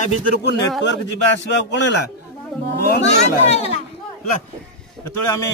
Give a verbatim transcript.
भीतर को नेटवर्क जीवा आसवा कौन है बंद हो गला।